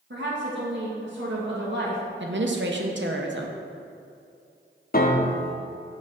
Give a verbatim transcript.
Perhaps it's only a sort of other life. Administration terrorism.